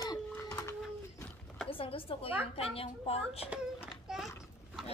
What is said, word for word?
Gustong gusto ko yung kanyang pouch.